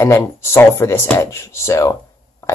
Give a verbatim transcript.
and then solve for this edge. So